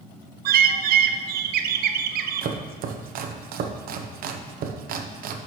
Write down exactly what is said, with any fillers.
(no speech)